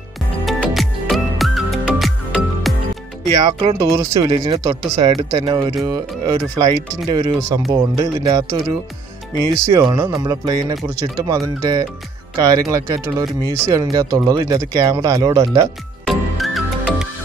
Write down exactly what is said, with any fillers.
ഈ ആക്ലോൺ ടൂറിസ്റ്റ് വില്ലേജിൻ്റെ തൊട്ട് സൈഡിൽ തന്നെ ഒരു ഒരു ഫ്ലൈറ്റിൻ്റെ ഒരു സംഭവമുണ്ട്. ഇതിൻ്റെ അകത്തൊരു മ്യൂസിയമാണ്, നമ്മുടെ പ്ലെയിനെ കുറിച്ചിട്ടും അതിൻ്റെ കാര്യങ്ങളൊക്കെ ആയിട്ടുള്ള ഒരു മ്യൂസിയമാണ് ഇതിൻ്റെ അകത്തുള്ളത്. ഇതിൻ്റെ അകത്ത് ക്യാമറ അലൗഡ് അല്ല.